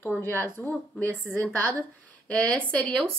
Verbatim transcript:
tom de azul, meio acinzentado, é, seria o